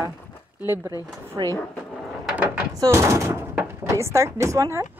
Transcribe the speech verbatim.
libre, free. So, we start this one, huh?